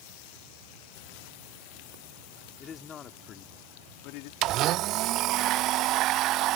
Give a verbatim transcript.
It is not a pretty book, but it is...